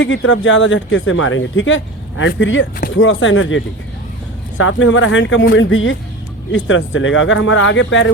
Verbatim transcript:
की तरफ ज़्यादा झटके से मारेंगे, ठीक है। एंड फिर ये थोड़ा सा एनर्जेटिक, साथ में हमारा हैंड का मूवमेंट भी ये इस तरह से चलेगा। अगर हमारा आगे पैर